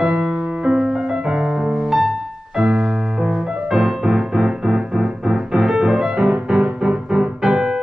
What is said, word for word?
(no speech)